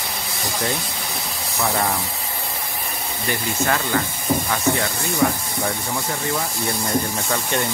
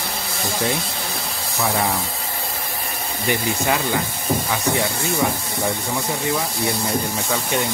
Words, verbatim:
¿ok? Para deslizarla hacia arriba, la deslizamos hacia arriba y el, el metal quede en